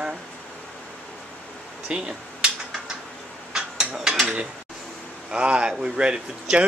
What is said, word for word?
ten. Oh, yeah. Alright, we ready for the